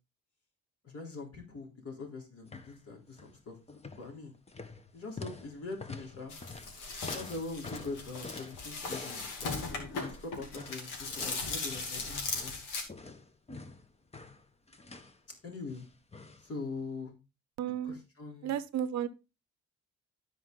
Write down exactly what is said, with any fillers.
Or should I say some people? Because obviously they'll be do that, do some stuff. But I mean, it's just some, it's weird to me, sha. That's why when we go back down, seventeen, we stop after seventeen, so maybe like nineteen. Anyway, so the Um, question. let's move on.